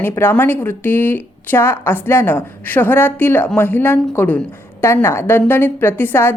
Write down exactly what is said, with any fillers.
आणि प्रामाणिक वृत्तीच्या असल्यानं शहरातील महिलांकडून त्यांना दणदणीत प्रतिसाद